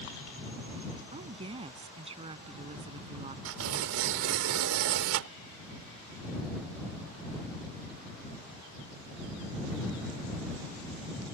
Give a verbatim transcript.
Oh, yes, interrupted Elizabeth reluctantly.